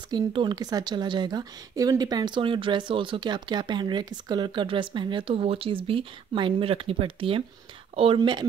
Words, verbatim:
Skin tone के साथ चला जाएगा। Even depends on your dress also कि आप क्या पहन रहे हैं, किस कलर का ड्रेस पहन रहे हैं, तो वो चीज़ भी माइंड में रखनी पड़ती है। और मैं